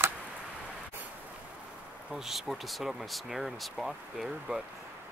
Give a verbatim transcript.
I was just about to set up my snare in a spot there, but